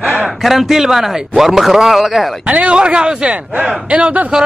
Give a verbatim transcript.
karantiil baan ahay war ma corona laga helay aniga warka Xuseen inuu dad